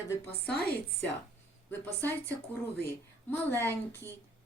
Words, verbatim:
випасається, випасаються корови. Маленькі,